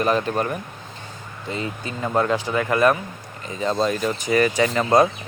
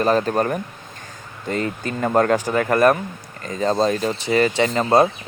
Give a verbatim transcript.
লাগাতে পারবেন। তো এই তিন নাম্বার গাছটা দেখালাম। এই যে আবার এটা হচ্ছে চার নাম্বার।